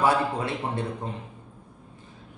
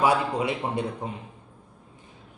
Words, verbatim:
பாதிப்புகளை கொண்டிருக்கும்.